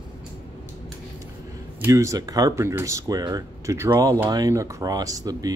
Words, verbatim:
Use a carpenter's square to draw a line across the beam.